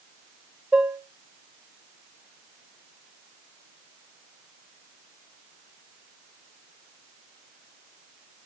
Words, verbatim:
(no speech)